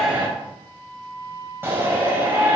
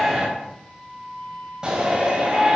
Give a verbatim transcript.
(no speech)